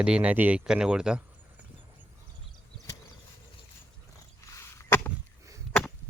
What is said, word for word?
దీన్నైతే ఇక్కడనే కొడతా.